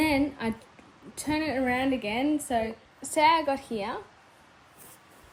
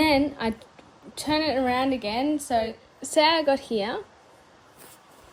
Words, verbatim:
Then I turn it around again. So say I got here